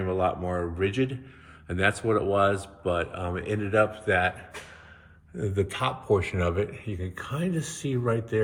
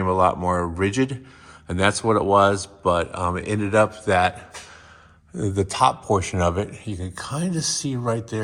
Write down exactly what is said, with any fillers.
a lot more rigid, and that's what it was. But um, it ended up that the top portion of it, you can kind of see right there.